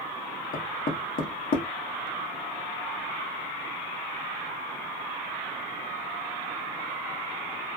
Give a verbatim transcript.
(no speech)